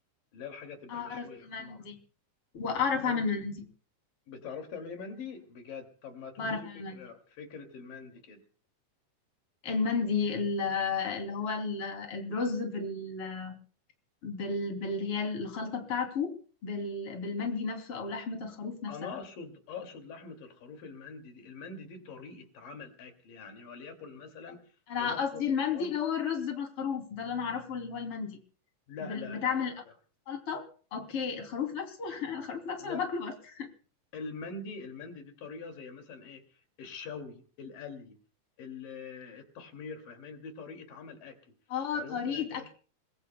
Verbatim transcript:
اللي هي الحاجه تبقى اعرف مشويه. المندي واعرف اعمل مندي. بتعرف تعملي مندي بجد؟ طب ما بعرف تقولي لي اعمل مندي. فكره فكره المندي كده. المندي ال- اللي هو ال- الرز بال بال بال هي الخلطة بتاعته بال بالمندي نفسه او لحمة الخروف انا نفسها. اقصد اقصد لحمه الخروف المندي دي. المندي دي طريقه عمل اكل يعني، وليكن مثلا انا قصدي بناخد المندي اللي اه هو الرز بالخروف، ده اللي انا اعرفه اللي هو المندي. لا بال- لا لا بتعمل لا الأول لا خلطة. اوكي الخروف نفسه الخروف نفسه انا لا باكله بس. المندي المندي دي طريقه زي مثلا ايه، الشوي، القلي، ال- التحمير، فاهماني؟ دي طريقه عمل اكل اه يعني. ممكن طريقة اكل.